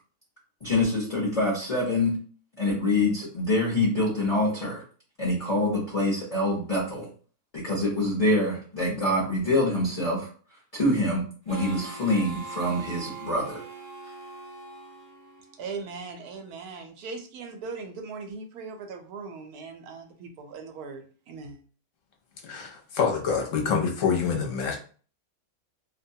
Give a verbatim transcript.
Genesis thirty-five seven, and it reads, "There he built an altar, and he called the place El Bethel, because it was there that God revealed himself to him when he was fleeing from his brother." Amen, amen. Jay Ski in the building. Good morning. Can you pray over the room and uh, the people and the word? Amen. Father God, we come before you in the mat.